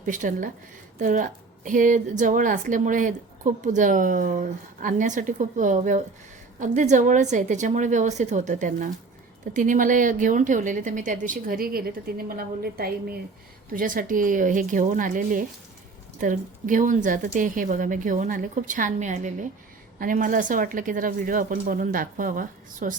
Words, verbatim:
पिस्टनला. तर हे जवळ असल्यामुळे हे खूप ज आणण्यासाठी खूप व्यव अगदी जवळच आहे, त्याच्यामुळे व्यवस्थित होतं त्यांना. तर तिने मला घेऊन ठेवलेले. तर मी त्या दिवशी घरी गेले तर तिने मला बोलले, ताई मी तुझ्यासाठी हे घेऊन आलेली आहे, तर घेऊन जा. तर ते हे बघा मी घेऊन आले, खूप छान मिळालेले. आणि मला असं वाटलं की जरा व्हिडिओ आपण बनवून दाखवावा. स्वस्त